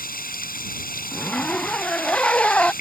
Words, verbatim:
(no speech)